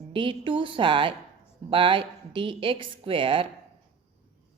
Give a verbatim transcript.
d two psi by dx square